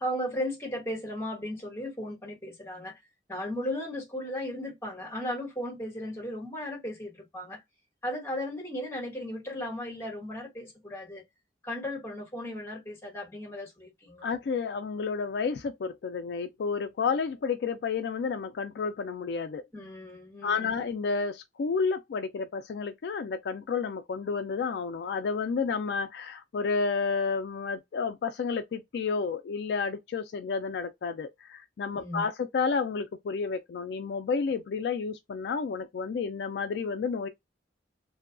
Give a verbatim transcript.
அவங்க ஃப்ரெண்ட்ஸ் கிட்ட பேசுறோமா அப்படின்னு சொல்லி ஃபோன் பண்ணி பேசுறாங்க. நாள் முழுவதும் அந்த ஸ்கூல்ல தான் இருந்திருப்பாங்க. ஆனாலும் ஃபோன் பேசுறேன்னு சொல்லி ரொம்ப நேரம் பேசிட்டு இருப்பாங்க. அது அத வந்து நீங்க என்ன நினைக்கிறீங்க? விட்டுறலாமா? இல்ல ரொம்ப நேரம் பேசக்கூடாது. கண்ட்ரோல் பண்ணணும். ஃபோன் இவ்வளவு நேரம் பேசாத அப்படிங்கிற மாரி ஏதாவது சொல்லியிருக்கீங்களா? அது அவங்களோட வயச பொறுத்ததுங்க. இப்போ ஒரு காலேஜ் படிக்கிற பையன வந்து நம்ம கண்ட்ரோல் பண்ண முடியாது. ம், ஆனா, ம். இந்த ஸ்கூல்ல படிக்கிற பசங்களுக்கு அந்த கண்ட்ரோல் நம்ம கொண்டு வந்து தான் ஆவணும். அத வந்து நம்ம ஒரு ம அ பசங்கள திட்டியோ, இல்ல அடிச்சோ செஞ்சா அது நடக்காது. நம்ம ம். பாசத்தால அவங்களுக்கு புரிய வைக்கணும். "நீ மொபைல் இப்படிலாம் யூஸ் பண்ணா, உனக்கு வந்து இந்த மாதிரி வந்து நோய்"